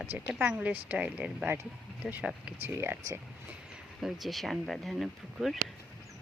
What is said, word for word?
আছে। এটা বাংলা স্টাইলের বাড়ি, তো সব কিছুই আছে। ওই যে শান বাঁধানো পুকুর।